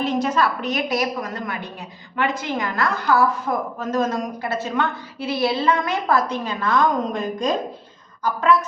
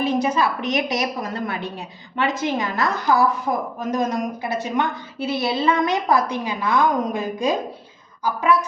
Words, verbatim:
Inches அப்படியே tape வந்து மடிங்க. மடிச்சிங்கன்னா half வந்து வந்து கிடச்சிருமா. இது எல்லாமே பார்த்தீங்கன்னா உங்களுக்கு அப்ராக்ஸ்